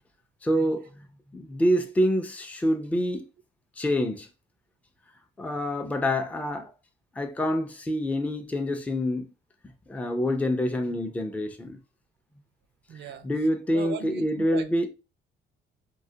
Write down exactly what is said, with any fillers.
So these things should be changed, uh, but I, I i can't see any changes in uh, old generation, new generation. Yeah. Do you Uh, think what do you it think? will Like, be?